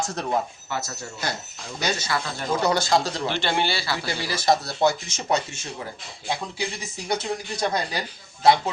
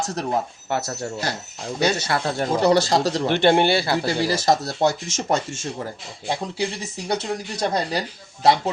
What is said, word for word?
হাজার ওয়াট পাঁচ হাজার ওয়াট হ্যাঁ আর ওটা সাত হাজার ওটা হলো সাত হাজার ওয়াট দুইটা মিলে দুইটা মিলে সাত হাজার পঁয়ত্রিশশো পঁয়ত্রিশশো করে এখন কেউ যদি সিঙ্গেল চুলা নিতে চায় ভাই নেন দাম